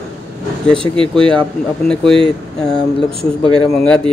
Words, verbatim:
जैसे कि कोई आप अपने कोई मतलब शूज़ वगैरह मंगा दिए